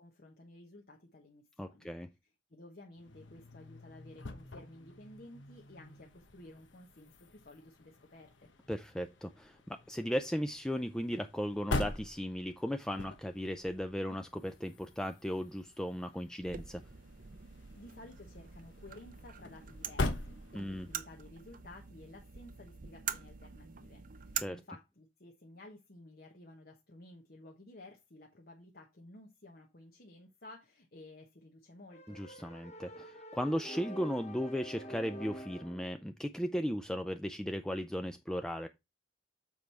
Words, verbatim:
confrontano i risultati dalle missioni. Okay. Ed ovviamente questo aiuta ad avere conferme indipendenti e anche a costruire un consenso più solido sulle scoperte. Perfetto. Ma se diverse missioni quindi raccolgono dati simili, come fanno a capire se è davvero una scoperta importante o giusto una coincidenza? Di solito cercano coerenza tra dati diversi, Mh, repetitività dei risultati e l'assenza di spiegazioni alternative. certo. Infatti, se segnali simili arrivano da strumenti e luoghi diversi, la probabilità che non sia una coincidenza eh, si riduce molto. Giustamente. Quando scelgono dove cercare biofirme, che criteri usano per decidere quali zone esplorare?